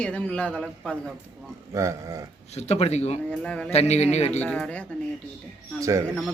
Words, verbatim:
எதுவும் இல்லாத அளவுக்கு பாதுகாத்துக்குவோம், சுத்தப்படுத்திக்குவோம், எல்லா வேலையும் தண்ணி கண்ணி வெட்டிக்கிட்டு தண்ணி வெட்டிக்கிட்டு நம்ம